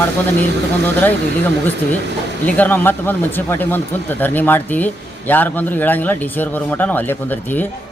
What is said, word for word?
ಮಾಡ್ಕೊಂಡು ನೀರು ಬಿಟ್ಕೊಂಡು ಹೋದ್ರೆ ಇದು ಇಲ್ಲಿಗೆ ಮುಗಿಸ್ತೀವಿ. ಇಲ್ಲಿಗಾರ ನಾವು ಮತ್ತೆ ಬಂದು ಮುನ್ಸಿಪಾಲ್ಟಿ ಬಂದು ಕುಂತು ಧರಣಿ ಮಾಡ್ತೀವಿ. ಯಾರು ಬಂದರೂ ಹೇಳಂಗಿಲ್ಲ, ಡಿ ಸಿ ಅವ್ರು ಬರೋ ಮಟ್ಟ ನಾವು ಅಲ್ಲೇ ಕುಂದಿರ್ತೀವಿ.